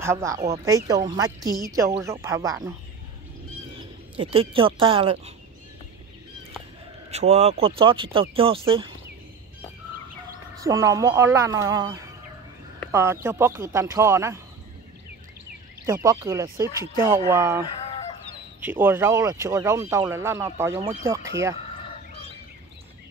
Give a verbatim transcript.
phá vạ ở bây châu má chí châu rồi phá vạ nó để tôi cho ta là chúa cô chó chỉ tao cho xứ xong nó mua là nó ờ cho bó cử tàn trò nè cho bó cử là xứ chỉ cho và chỉ ô rau là chỉ ô rau tàu là nó tỏ cho mỗi cho kia